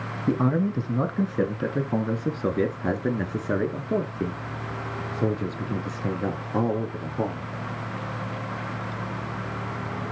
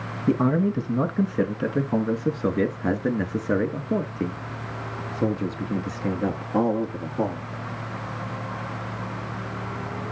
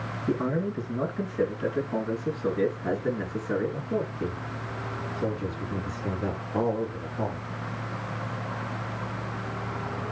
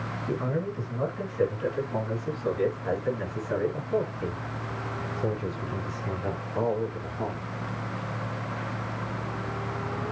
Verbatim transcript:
The Army does not consider that the Congress of Soviets has the necessary authority. Soldiers begin to stand up all over the hall.